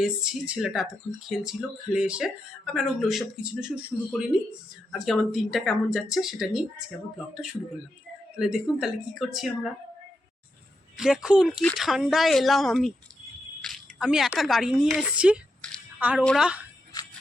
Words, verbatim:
এসেছি, ছেলেটা এতক্ষণ খেলছিল, খেলে এসে আমি আর ওগুলো সব কিছু না শুরু করিনি। আজকে আমার দিনটা কেমন যাচ্ছে সেটা নিয়ে আজকে আমার ব্লগটা শুরু করলাম। তাহলে দেখুন তাহলে কি করছি আমরা। দেখুন কি ঠান্ডা এলাম আমি আমি একা গাড়ি নিয়ে এসেছি আর ওরা